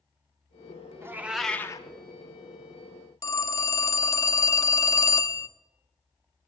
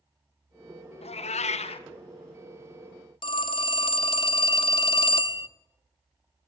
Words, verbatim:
(no speech)